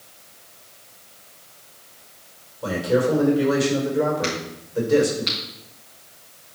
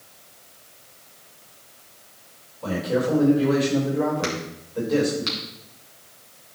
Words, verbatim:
By a careful manipulation of the dropper, the disc